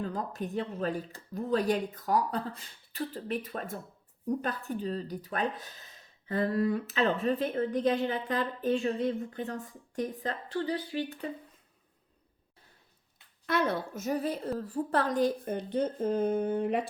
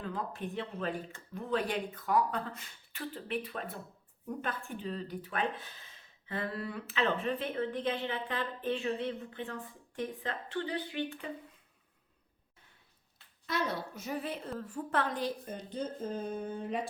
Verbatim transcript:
énormément plaisir. Vous voyez, vous voyez à l'écran toutes mes toiles, donc une partie de, des toiles. Euh, alors, je vais euh, dégager la table et je vais vous présenter ça tout de suite. Alors, je vais euh, vous parler euh, de euh, la